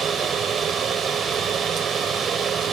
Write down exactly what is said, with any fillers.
(no speech)